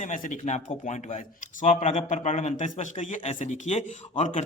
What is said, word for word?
ऐसे लिखना है आपको पॉइंट वाइज। सौ पैराग्राफ पर पैराग्राफ अंतर स्पष्ट करिए, ऐसे लिखिए और